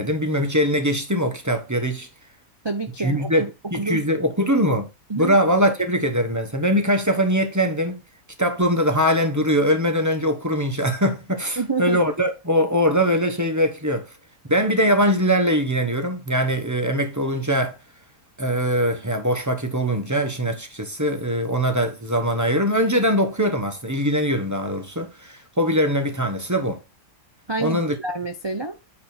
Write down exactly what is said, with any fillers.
Bilmem hiç eline geçti mi o kitap ya da hiç Tabii hiç ki yüzde hiç okudum. yüzde okudun mu? Hı hı. Bravo, valla tebrik ederim ben seni. Ben birkaç defa niyetlendim. Kitaplığımda da halen duruyor. Ölmeden önce okurum inşallah. Öyle orada o, orada böyle şey bekliyor. Ben bir de yabancı dillerle ilgileniyorum. Yani e, emekli olunca e, ya boş vakit olunca işin açıkçası e, ona da zaman ayırıyorum. Önceden de okuyordum aslında. İlgileniyordum daha doğrusu. Hobilerimden bir tanesi de bu. Hangi Onun dışında diller mesela?